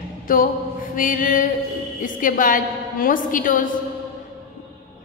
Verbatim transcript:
तो फिर इसके बाद मॉस्किटोज